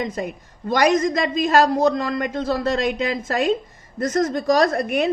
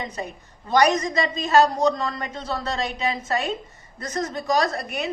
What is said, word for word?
hand side. Why is it that we have more non-metals on the right hand side? This is because again